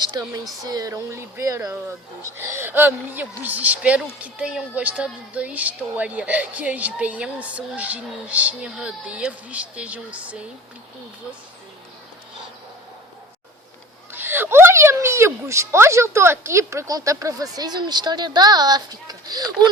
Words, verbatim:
também serão liberados. Amigos, espero que tenham gostado da história, que as bênçãos de Nishinradev estejam sempre com vocês. Oi, amigos! Hoje eu tô aqui para contar para vocês uma história da África. O